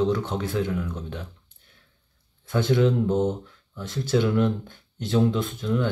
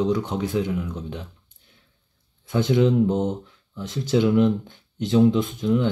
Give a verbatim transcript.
으로 거기서 일어나는 겁니다. 사실은 뭐 실제로는 이 정도 수준은